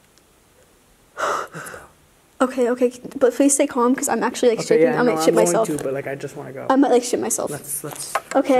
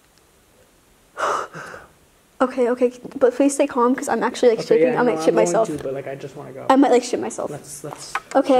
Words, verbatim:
Okay, okay, but please stay calm because I'm actually like okay, shaking. Yeah, I no, might shit I'm myself. Going to, but like I just want to go. I might like shit myself. Let's let's. Okay.